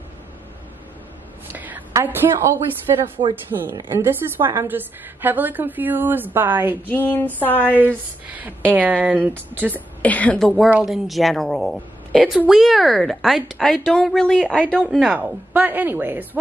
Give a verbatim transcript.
I can't always fit a fourteen, and this is why I'm just heavily confused by jean size and just the world in general. It's weird. I, I don't really, I don't know. But anyways,